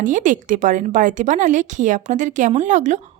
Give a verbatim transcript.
বানিয়ে দেখতে পারেন। বাড়িতে বানালে খেয়ে আপনাদের কেমন লাগলো